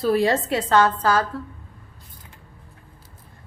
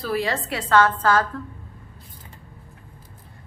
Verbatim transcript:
so yes के साथ साथ